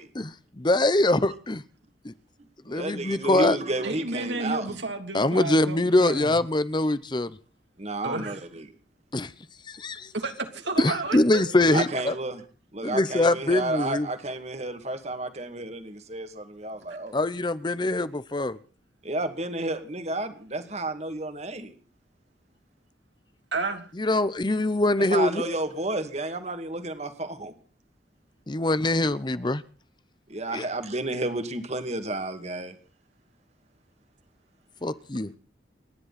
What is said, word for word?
Damn. Let me be quiet. He came out. I'm gonna just mute up. Y'all must know each other. Nah, I don't know that nigga. This nigga said he. I came, look, look, I came, in here, I, I came in here. The first time I came in here, that nigga said something to me. I was like, oh. Oh, you done been in here before? Yeah, I've been in here, nigga. I, that's how I know your name. Uh, you don't. You, you wasn't in here. With I know me. Your voice, gang. I'm not even looking at my phone. You wasn't in here with me, bro. Yeah, I, I've been in here with you plenty of times, gang. Fuck you.